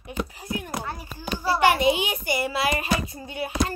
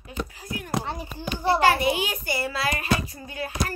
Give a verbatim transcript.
계속 펴지는 거. 아니 그거 일단 말고. 에이에스엠알을 할 준비를 한